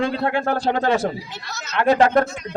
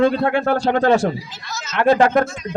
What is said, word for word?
রোগী থাকেন তাহলে সামনে চলে আসুন। আগে ডাক্তার